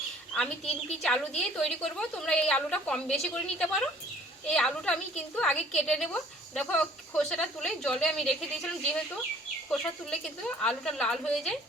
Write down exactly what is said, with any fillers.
আমি তিন পিস আলু দিয়ে তৈরি করব। তোমরা এই আলুটা কম বেশি করে নিতে পারো। এই আলুটা আমি কিন্তু আগে কেটে নেব। দেখো খোসাটা তুলে জলে আমি রেখে দিয়েছিলাম, যেহেতু খোসা তুললে কিন্তু আলুটা লাল হয়ে যায়।